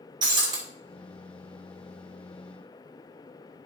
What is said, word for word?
(no speech)